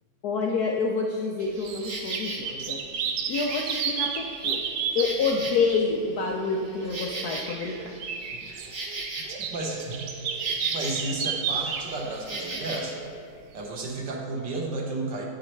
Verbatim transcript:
Olha, eu vou te dizer que eu não estou vivendo. E eu vou te explicar por quê. Eu odeio o barulho que o negócio faz quando ele cai. Mas, mas isso é parte da graça das crianças. É você ficar com medo daquilo cair.